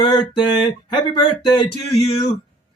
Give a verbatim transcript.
Birthday, happy birthday to you.